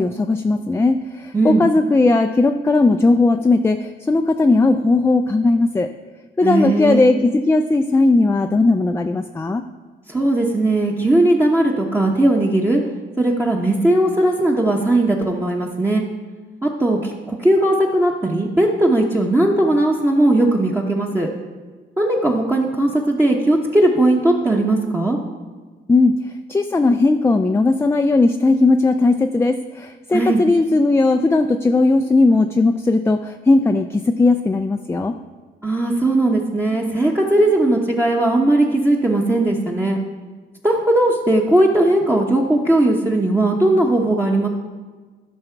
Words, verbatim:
を探しますね。ご家族や記録からも情報を集めて、その方に合う方法を考えます。普段のケアで気づきやすいサインにはどんなものがありますか？そうですね。急に黙るとか手を握る、それから目線をそらすなどはサインだと思いますね。あと、き呼吸が浅くなったり、ベッドの位置を何度も直すのもよく見かけます。何か他に観察で気をつけるポイントってありますか？うん、小さな変化を見逃さないようにしたい気持ちは大切です。生活はい。リズムや普段と違う様子にも注目すると変化に気づきやすくなりますよ。ああ、そうなんですね。生活リズムの違いはあんまり気づいてませんでしたね。スタッフ同士でこういった変化を情報共有するにはどんな方法がありますか？